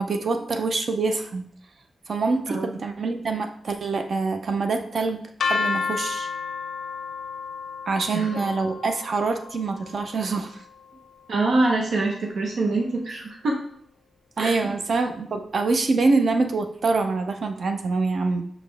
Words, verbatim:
بيتوتر وشه بيسخن. فمامتي كانت اه بتعملي تم- تل... آه، كمادات تلج قبل ما اخش، عشان لو قاس حرارتي ما تطلعش سخنة. اه علشان ما يفتكروش ان انت ايوه، بس انا ببقى وشي باين ان انا متوترة وانا داخلة امتحان ثانوية عامة.